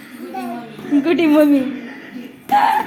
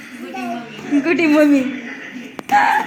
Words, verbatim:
Gudi mummy